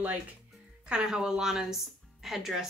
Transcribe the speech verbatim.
like kind of how Alana's headdress